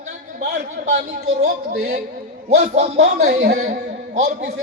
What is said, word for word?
बाढ़ की पानी को रोक दे वह संभव नहीं है और